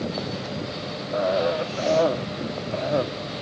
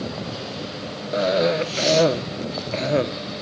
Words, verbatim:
(no speech)